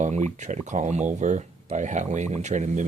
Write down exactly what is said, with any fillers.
We try to call them over by howling and trying to mimic